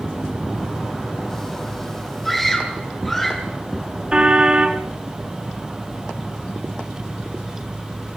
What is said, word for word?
(no speech)